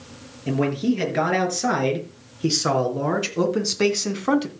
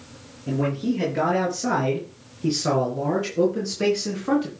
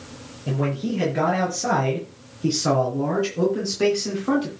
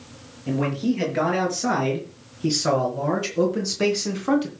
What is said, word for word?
And when he had gone outside, he saw a large open space in front of